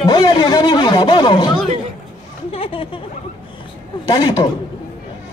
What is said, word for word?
Voy a arriesgar mi vida, vamos. Talito.